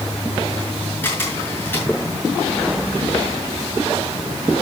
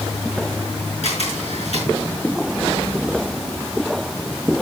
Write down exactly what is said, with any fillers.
(no speech)